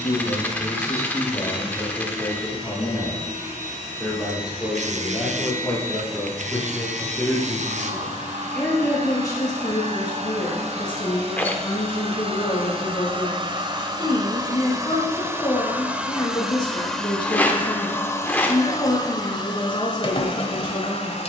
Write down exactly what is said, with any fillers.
Using eighty-six design that was focused on the Mac, thereby disclosing the macOS white background which was considered easy to use. Aaron got to choose for the first year, listening to unchangeable will for both his team and his close authority and the district which he represented. Another loyal commander was also the influential Duncan.